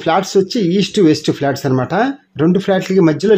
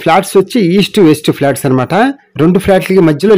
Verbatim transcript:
Flats వచ్చి east west flats అనమాట. రెండు ఫ్లాట్లకి మధ్యలో